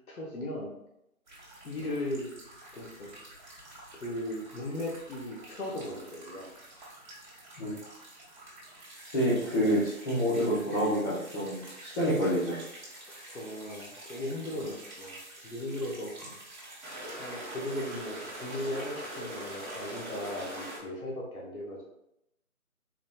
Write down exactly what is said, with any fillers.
틀어지면 이를 뭐랄까 그 문맥이 틀어져 버렸어요. 얘가. 음. 혹시 그 집중 모드로 돌아오기가 좀 시간이 걸리죠? 그쵸. 되게 힘들어요. 되게 힘들어서 대부분 뭐 공부를 하는 게 진짜 그 사이밖에 안 돼가지고